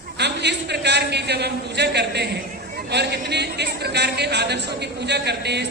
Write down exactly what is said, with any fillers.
हम इस प्रकार की जब हम पूजा करते हैं और इतने इस प्रकार के आदर्शों की पूजा करते हैं,